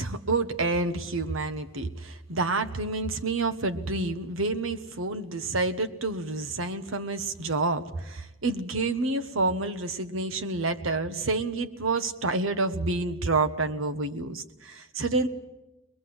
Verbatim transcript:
Would end humanity. That reminds me of a dream where my phone decided to resign from its job. It gave me a formal resignation letter saying it was tired of being dropped and overused. Suddenly,